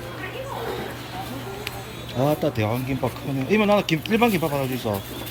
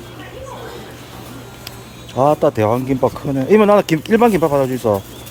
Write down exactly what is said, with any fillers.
아따 대왕김밥 크네. 이모 나는 김, 일반 김밥 하나 주 있어.